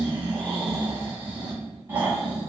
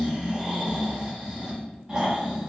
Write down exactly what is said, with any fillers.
(no speech)